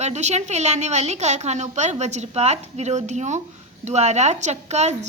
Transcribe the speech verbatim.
प्रदूषण फैलाने वाले कारखानों पर वज्रपात विरोधियों द्वारा चक्का